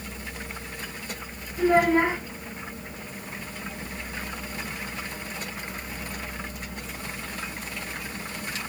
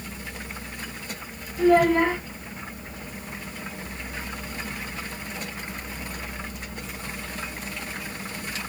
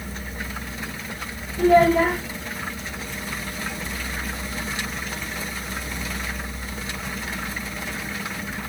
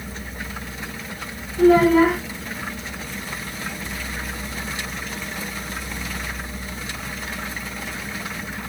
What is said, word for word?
Mama.